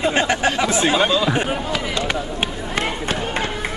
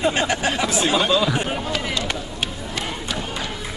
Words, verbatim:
不行了吗？